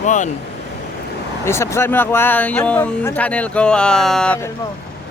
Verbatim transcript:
Mon, i-subscribe mo ako ha, yung ano, ano, channel ko. Uh, channel mo?